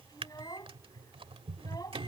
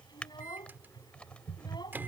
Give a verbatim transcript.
No. No.